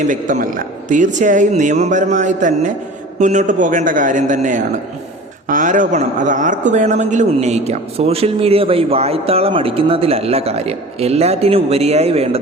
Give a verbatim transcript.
വ്യക്തമല്ല. തീർച്ചയായും നിയമപരമായി തന്നെ മുന്നോട്ട് പോകേണ്ട കാര്യം തന്നെയാണ്. ആരോപണം അത് ആർക്ക് വേണമെങ്കിലും ഉന്നയിക്കാം. സോഷ്യൽ മീഡിയ വഴി വായ്ത്താളം അടിക്കുന്നതിലല്ല കാര്യം. എല്ലാറ്റിനും ഉപരിയായി വേണ്ടത്